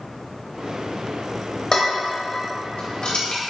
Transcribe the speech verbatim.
(no speech)